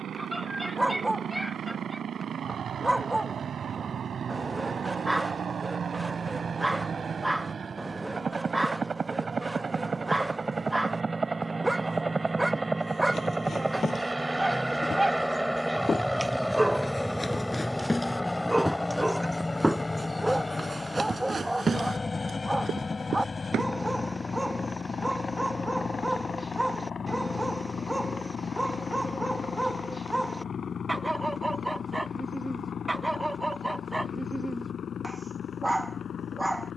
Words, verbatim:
(no speech)